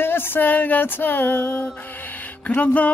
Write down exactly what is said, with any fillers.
햇살 같아 그런 너